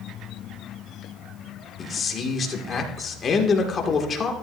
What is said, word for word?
He seized an axe and in a couple of chop